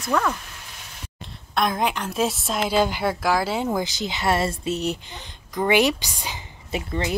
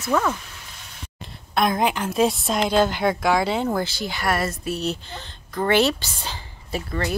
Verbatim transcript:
as well. All right, on this side of her garden where she has the grapes, the grape